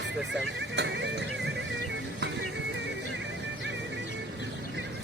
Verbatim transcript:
desem.